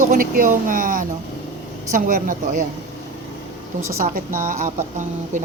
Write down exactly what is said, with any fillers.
Kukunik yung uh, ano, isang wire na to. Ayan. Itong sa socket na apat ang pinaka